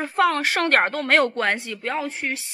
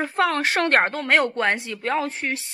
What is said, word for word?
放剩点都没有关系，不要去